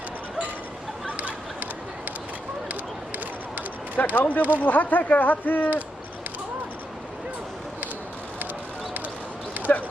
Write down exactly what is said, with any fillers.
자, 가운데 부분 하트 할까요? 하트.